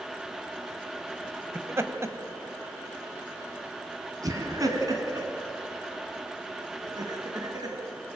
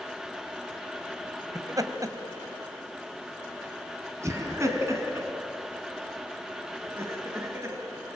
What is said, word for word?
(no speech)